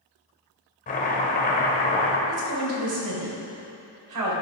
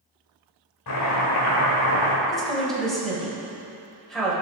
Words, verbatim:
Let's go into this city. How